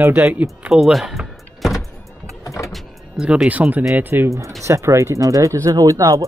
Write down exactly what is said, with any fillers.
No doubt you pull the... There's got to be something here to separate it, no doubt, is it? Oh, no,